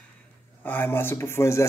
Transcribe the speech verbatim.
Ai, mas super fãs,